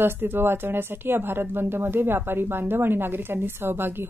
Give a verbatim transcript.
अस्तित्व वाचवण्यासाठी या भारत बंदमध्ये व्यापारी बांधव आणि नागरिकांनी सहभागी